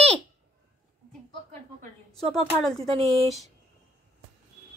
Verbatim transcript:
सुट्टी सोपा फाडल ती तनिष